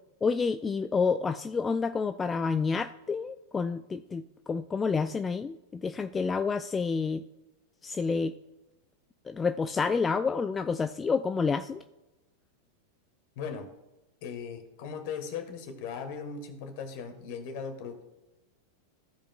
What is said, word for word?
Oye, y o así onda como para bañarte con ti ti ¿cómo cómo le hacen ahí? ¿Dejan que el agua se se le reposar el agua o alguna cosa así, o cómo le hacen? Bueno, eh, como te decía al principio, ha habido mucha importación y han llegado productos